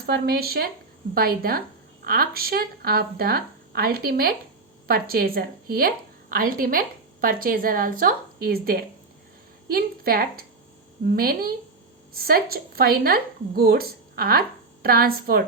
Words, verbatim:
transformation by the auction of the ultimate purchaser. Here ultimate purchaser also is there. In fact, many such final goods are transferred.